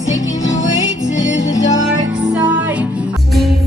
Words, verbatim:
Taking away to the dark side.